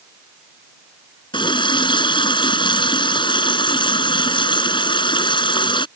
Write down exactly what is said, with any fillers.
(no speech)